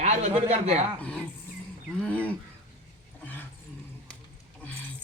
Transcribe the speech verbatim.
யார் வந்து